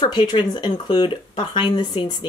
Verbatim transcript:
for patrons include behind the scenes